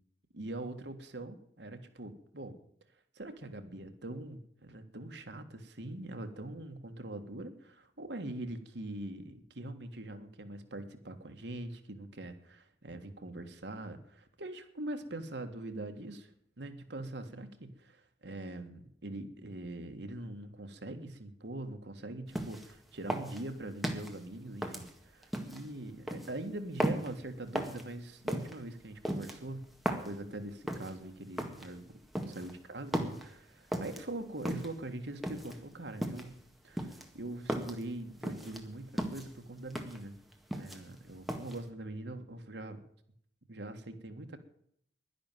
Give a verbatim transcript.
E a outra opção era tipo, bom, será que a Gabi é tão, ela é tão chata assim? Ela é tão controladora? Ou é ele que, que realmente já não quer mais participar com a gente, que não quer é, vir conversar? Porque a gente começa a pensar, a duvidar disso, né? De pensar, será que é, ele, é, ele não, não consegue se impor, não consegue, tipo, tirar um dia para ver os amigos, enfim. E ainda me gera uma certa dúvida, mas na última vez que a gente conversou, depois até desse caso aí que ele eh, saiu de casa, aí ele falou, com- ele falou com a gente, ele explicou, falou, cara, eu, eu segurei aquele muita coisa por conta da menina. É, eu, como eu gosto muito da menina, eu já, já aceitei muita